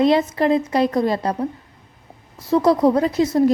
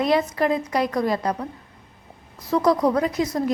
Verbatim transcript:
याच कढईत काय करूयात आपण सुकं खोबरं खिसून घे